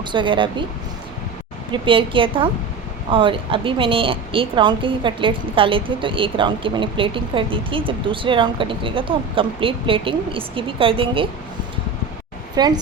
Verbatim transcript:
Box वगैरह भी prepare किया था। और अभी मैंने एक राउंड के ही कटलेट्स निकाले थे, तो एक राउंड की मैंने प्लेटिंग कर दी थी। जब दूसरे राउंड का निकलेगा तो हम कंप्लीट प्लेटिंग इसकी भी कर देंगे। फ्रेंड्स,